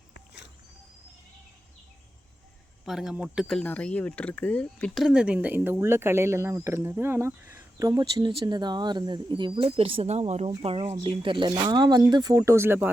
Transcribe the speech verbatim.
பாருங்கள், மொட்டுக்கள் நிறைய விட்டுருக்கு. விட்டுருந்தது இந்த இந்த உள்ள களையிலெல்லாம் விட்டுருந்தது. ஆனால் ரொம்ப சின்ன சின்னதாக இருந்தது. இது எவ்வளோ பெருசு தான் வரும் பழம் அப்படின்னு தெரில. நான் வந்து ஃபோட்டோஸில் பார்த்து